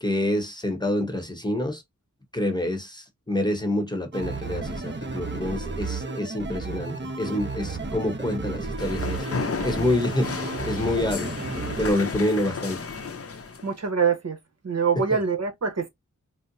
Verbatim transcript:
que es Sentado entre asesinos. Créeme, es, merece mucho la pena que leas ese artículo. Es, es, es impresionante. Es, es como cuentan las historias. Es, es muy, es muy hábil. Te lo recomiendo bastante. Muchas gracias. Lo voy a leer porque